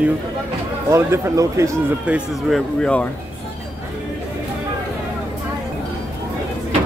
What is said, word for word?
all the different locations and places where we are.